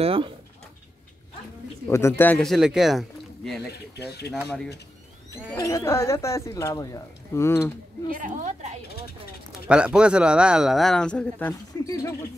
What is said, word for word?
¿O tantean que sí le quedan? Bien, le queda espinada amarillo. Ya está, ya está deshilado ya. Mm. Era otra y otra. Pónganselo a dar, a la dar, vamos a ver qué tal.